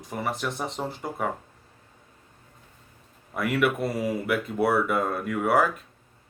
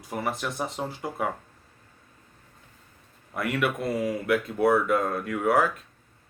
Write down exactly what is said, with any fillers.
Tô falando a sensação de tocar. Ainda com o backboard da New York,